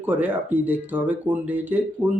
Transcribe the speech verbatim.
করে আপনি দেখতে হবে কোন ডেটে কোন